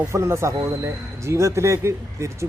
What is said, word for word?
നൗഫൽ എന്ന സഹോദരനെ ജീവിതത്തിലേക്ക് തിരിച്ചു